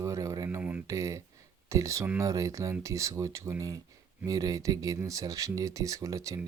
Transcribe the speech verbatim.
వారు ఎవరైనా ఉంటే తెలుసున్న రైతులను తీసుకొచ్చుకొని మీరైతే గేదెని సెలక్షన్ చేసి తీసుకువెళ్ళొచ్చండి.